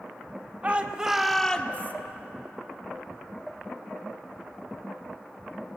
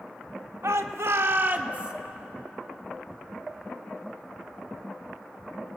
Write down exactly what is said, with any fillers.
Advance!